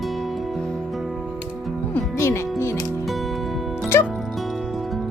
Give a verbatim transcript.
นี่แน่นี่แน่จุ๊บ